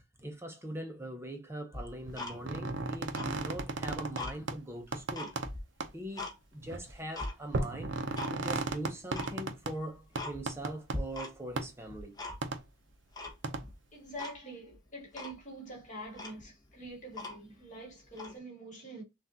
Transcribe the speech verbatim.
If a student uh, wake up early in the morning, he do not have a mind to go to school. He just have a mind to just do something for himself or for his family. Exactly. It includes academics, creativity, life skills, and emotional.